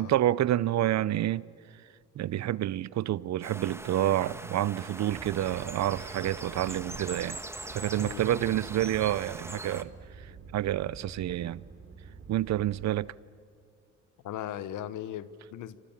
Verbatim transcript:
طبعه كده إن هو يعني إيه، بيحب الكتب ويحب الاطلاع وعنده فضول كده أعرف حاجات وأتعلم وكده يعني. فكانت المكتبات دي بالنسبة لي اه يعني حاجة حاجة أساسية يعني. وأنت بالنسبة لك؟ انا يعني بالنسبه